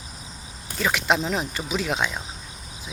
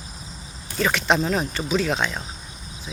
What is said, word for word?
이렇게 따면은 좀 무리가 가요.